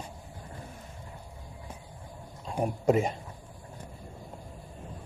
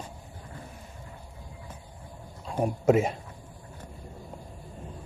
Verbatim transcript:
Hombre.